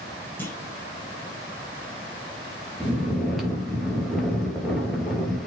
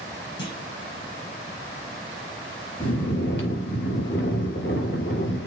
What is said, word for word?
(no speech)